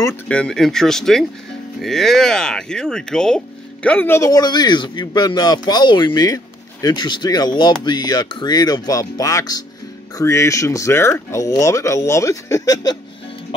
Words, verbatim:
and interesting. Yeah, here we go. Got another one of these. If you've been uh, following me, interesting. I love the uh, creative uh, box creations there. I love it. I love it.